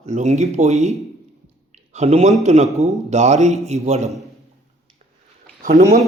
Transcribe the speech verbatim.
లొంగిపోయి హనుమంతునకు దారి ఇవ్వడం. హనుమంతు